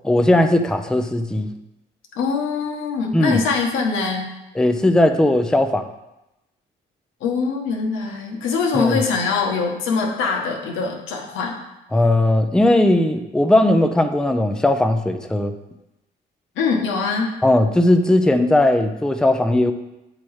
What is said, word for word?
我现在是卡车司机。哦，那你上一份呢？诶，是在做消防。哦，原来，可是为什么会想要有这么大的一个转换？呃，因为我不知道你有没有看过那种消防水车。嗯，有啊。哦，就是之前在做消防业务。